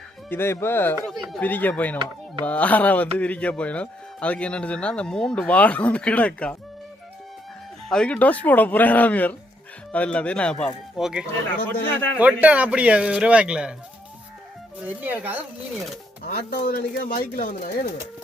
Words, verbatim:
இதை இப்போ பிரிக்க போயிடும், ஆறா வந்து விரிக்க போயிடும். அதுக்கு என்னன்னு சொன்னால் அந்த மூன்று வாழை வந்து கிடக்கா, அதுக்கு டோஸ் போட போகிறேன் ராமியார். அது இல்லாதே நாங்கள் பார்ப்போம். ஓகே கொட்டேன் அப்படியே உருவாக்கல ஆட்டோவில் நினைக்கிறேன் பைக்கில் வந்து